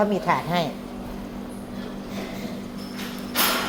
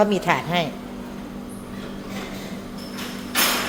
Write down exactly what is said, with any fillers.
ก็มีถาดให้